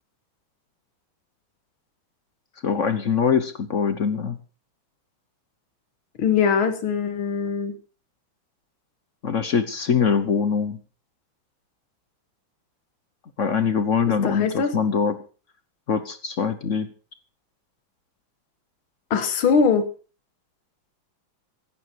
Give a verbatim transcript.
Ist ja auch eigentlich 'n neues Gebäude, ne? Ja, ist 'n Aber da steht Single-Wohnung. Weil einige wollen Was dann da auch nicht, heißt dass das? man dort dort zu zweit lebt. Ach so.